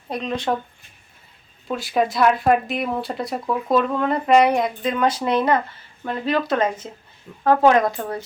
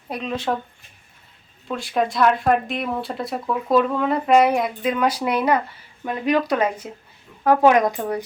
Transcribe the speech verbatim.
এগুলো সব পরিষ্কার ঝাড় ফাড় দিয়ে মোছা টোছা করবো, মানে প্রায় এক দেড় মাস নেই না, মানে বিরক্ত লাগছে। আবার পরে কথা বলছি।